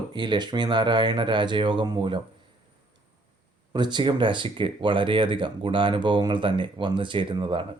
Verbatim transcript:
ഈ ലക്ഷ്മീനാരായണ രാജയോഗം മൂലം വൃശ്ചികം രാശിക്ക് വളരെയധികം ഗുണാനുഭവങ്ങൾ തന്നെ വന്നു ചേരുന്നതാണ്.